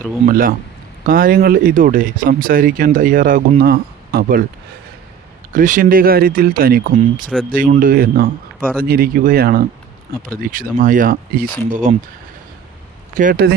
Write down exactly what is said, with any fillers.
മാത്രവുമല്ല, കാര്യങ്ങൾ ഇതോടെ സംസാരിക്കാൻ തയ്യാറാകുന്ന അവൾ കൃഷിൻ്റെ കാര്യത്തിൽ തനിക്കും ശ്രദ്ധയുണ്ട് എന്ന് പറഞ്ഞിരിക്കുകയാണ്. അപ്രതീക്ഷിതമായ ഈ സംഭവം കേട്ടതിന്